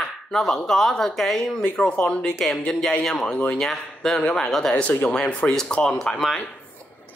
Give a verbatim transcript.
Nó vẫn có cái microphone đi kèm trên dây nha mọi người nha, nên các bạn có thể sử dụng hands free call thoải mái.